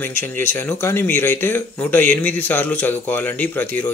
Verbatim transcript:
Mention చేశాను. కానీ మీరైతే నూట ఎనిమిది సార్లు చదువుకోవాలండి ప్రతిరోజు.